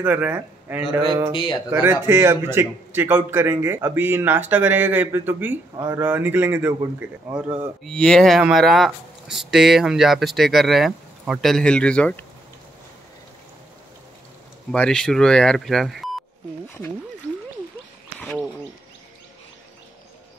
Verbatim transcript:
कर रहे हैं एंड कर रहे थे अभी चेक चेकआउट करेंगे, अभी नाश्ता करेंगे कहीं पे तो भी और निकलेंगे देवकुंड के लिए। और ये है हमारा स्टे, हम जहाँ पे स्टे कर रहे हैं, होटल हिल रिजॉर्ट। बारिश शुरू है यार फिलहाल।